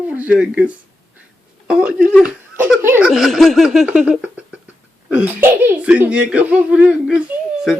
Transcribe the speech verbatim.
Vuracaksın kız. Aha geliyor. Sen niye kafa vuruyorsun kız? Sen